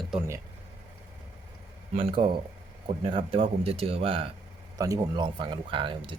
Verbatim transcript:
ต้นเนี่ยมันก็กดนะครับแต่ว่าผมจะเจอว่าตอนที่ผมลองฟังกับลูกค้าผมจะ